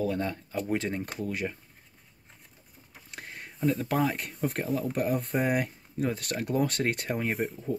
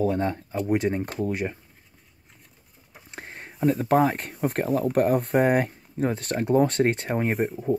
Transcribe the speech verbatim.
in a, a wooden enclosure. And at the back we've got a little bit of uh, you know, just a glossary telling you about what